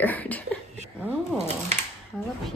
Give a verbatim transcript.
Oh, jalapeno.